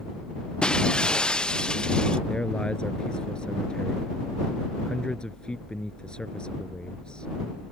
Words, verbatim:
There lies our peaceful cemetery, hundreds of feet beneath the surface of the waves.